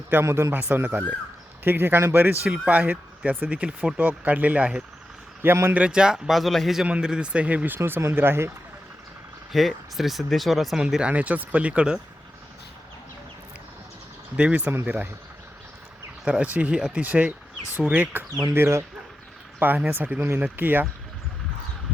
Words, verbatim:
त्यामधून भासवण्यात आलं आहे. ठिकठिकाणी बरीच शिल्प आहेत, त्याचे देखील फोटो काढलेले आहेत. या मंदिराच्या बाजूला हे जे मंदिर दिसतंय हे विष्णूचं मंदिर आहे, हे श्री सिद्धेश्वराचं मंदिर, आणि याच्याच पलीकडं देवीचं मंदिर आहे. तर अशी ही अतिशय सुरेख मंदिरं पाहण्यासाठी तुम्ही नक्की या.